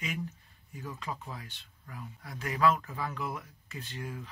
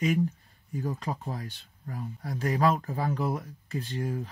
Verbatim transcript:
in, you go clockwise round, and the amount of angle gives you